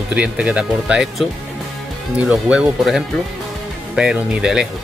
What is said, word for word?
nutriente que te aporta esto, ni los huevos por ejemplo, pero ni de lejos.